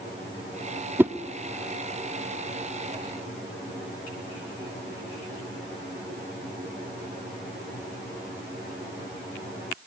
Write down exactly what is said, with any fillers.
(no speech)